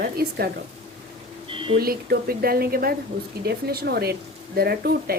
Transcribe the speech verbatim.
इसका ड्रॉप। पुल leak topic डालने के बाद उसकी डेफिनेशन और eight there are to type